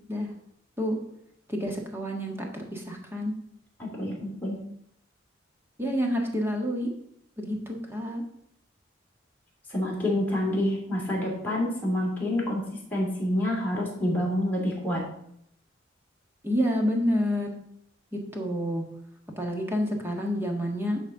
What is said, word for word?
Dah, tuh tiga sekawan yang tak terpisahkan. Apa yang ya yang harus dilalui, begitu Kak. Semakin canggih masa depan, semakin konsistensinya harus dibangun lebih kuat. Iya bener, gitu. Apalagi kan sekarang zamannya